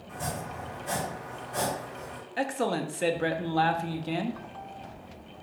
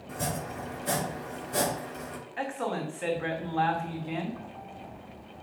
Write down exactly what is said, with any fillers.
"Excellent," said Breton, laughing again.